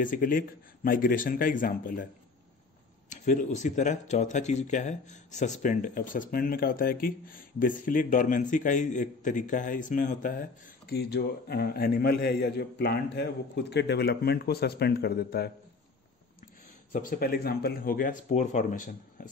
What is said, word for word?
Basically एक migration का example है। फिर उसी तरह चौथा चीज क्या है, सस्पेंड। अब सस्पेंड में क्या होता है कि बेसिकली एक डोरमेंसी का ही एक तरीका है। इसमें होता है कि जो एनिमल है या जो प्लांट है वो खुद के डेवलपमेंट को सस्पेंड कर देता है। सबसे पहले एग्जांपल हो गया स्पोर फॉर्मेशन।